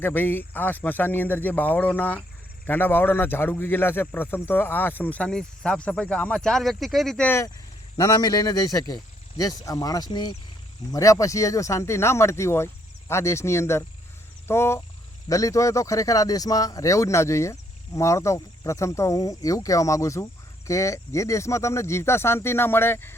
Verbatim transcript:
કે ભાઈ આ સ્મશાનની અંદર જે બાવળોના ગાંડા બાવળોના ઝાડ ઉગી ગયેલા છે, પ્રથમ તો આ સ્મશાનની સાફ સફાઈ, આમાં ચાર વ્યક્તિ કઈ રીતે નનામી લઈને જઈ શકે? જે માણસની મર્યા પછી જો શાંતિ ના મળતી હોય આ દેશની અંદર, તો દલિતોએ તો ખરેખર આ દેશમાં રહેવું જ ના જોઈએ. મારો તો પ્રથમ તો હું એવું કહેવા માગું છું કે જે દેશમાં તમને જીવતા શાંતિ ના મળે